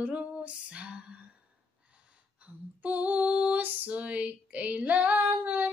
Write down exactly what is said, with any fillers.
Rusa, ang puso'y kailangan